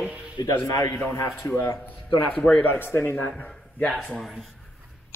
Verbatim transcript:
it doesn't matter. You don't have to uh, don't have to worry about extending that gas line.